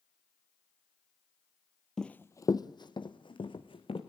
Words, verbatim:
(no speech)